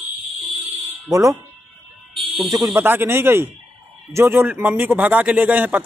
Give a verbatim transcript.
बोलो, तुमसे कुछ बता के नहीं गई? जो जो मम्मी को भगा के ले गए हैं पता